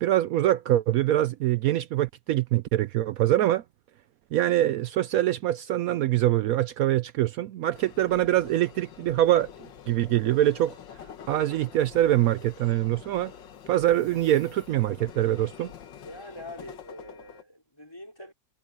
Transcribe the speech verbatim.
biraz uzak kalıyor. Biraz e, geniş bir vakitte gitmek gerekiyor o pazar ama yani sosyalleşme açısından da güzel oluyor. Açık havaya çıkıyorsun. Marketler bana biraz elektrikli bir hava gibi geliyor. Böyle çok acil ihtiyaçları ben marketten alıyorum dostum ama pazarın yerini tutmuyor marketler be dostum.